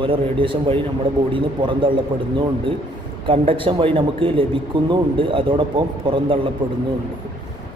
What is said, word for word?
അതുപോലെ റേഡിയേഷൻ വഴി നമ്മുടെ ബോഡിയിൽ നിന്ന് പുറന്തള്ളപ്പെടുന്നുമുണ്ട്, കണ്ടക്ഷൻ വഴി നമുക്ക് ലഭിക്കുന്നുമുണ്ട്, അതോടൊപ്പം പുറന്തള്ളപ്പെടുന്നുമുണ്ട്.